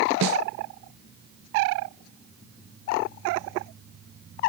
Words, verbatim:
(no speech)